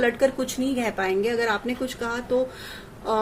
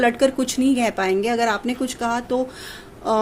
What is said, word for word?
पलटकर कुछ नहीं कह पाएंगे। अगर आपने कुछ कहा तो